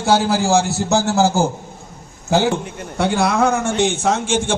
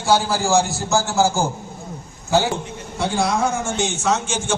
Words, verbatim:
మరియు వారి సిబ్బంది మనకు తగిన ఆహారాన్ని సాంకేతిక